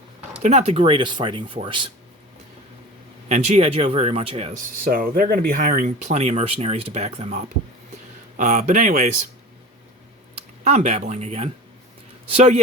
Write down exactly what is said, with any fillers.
they're not the greatest fighting force. And G I. Joe very much is. So they're going to be hiring plenty of mercenaries to back them up. Uh, but anyways, I'm babbling again. So yeah.